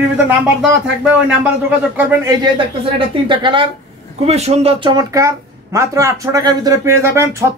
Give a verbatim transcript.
Number দেওয়া থাকবে, ওই নাম্বারে যোগাযোগ করবেন। এই যে দেখতেছেন এটা তিনটা কালার, খুবই সুন্দর চমৎকার, মাত্র আটশো টাকার ভিতরে পেয়ে যাবেন।